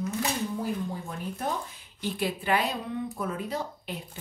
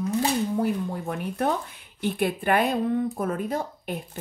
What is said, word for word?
muy, muy, muy bonito y que trae un colorido especial.